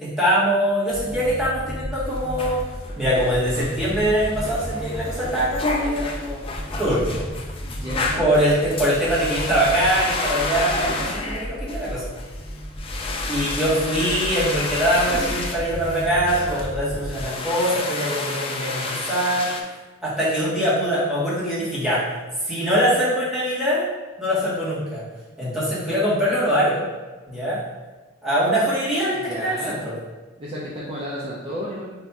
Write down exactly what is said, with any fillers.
Estábamos, yo sentía que estábamos teniendo como... Mira, como desde septiembre del año pasado sentía que la cosa estaba como... Todo. Por el, por el tema de que yo estaba acá, que estaba allá, la cosa. Y yo fui, me quedaba, salí a otra casa, como tratar de solucionar las cosas, hasta que un día pude, me acuerdo que yo dije, ya, si no la salgo en Navidad, no la salgo nunca. Entonces fui a comprar los ovarios, ¿ya? A una joyería que está en el centro. ¿Esa que está con la de San Antonio?